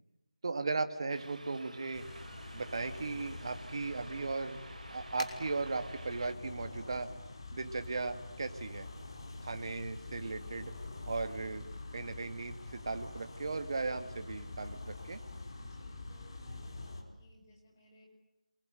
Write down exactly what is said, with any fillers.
तो अगर आप सहज हो तो मुझे बताएँ कि आपकी अभी और आ आपकी और आपके परिवार की मौजूदा दिनचर्या कैसी है? खाने से रिलेटेड और कहीं न कहीं नींद से ताल्लुक रख के और व्यायाम से भी ताल्लुक रख के? जी, ज़रूर। कि जैसे मेरे